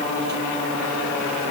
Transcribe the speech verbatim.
(no speech)